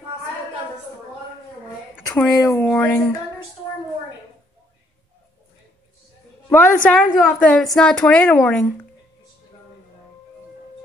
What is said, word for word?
Tornado warning. Thunderstorm warning. Why are the sirens go off then if it's not a tornado warning?